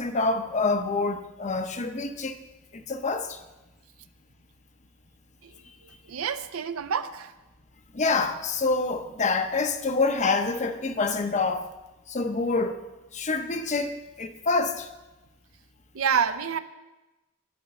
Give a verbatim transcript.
top uh, board, uh, should we check it's a first? Yes, can you come back? Yeah, so that store has a fifty percent off. So board, should we check it first? Yeah, we have.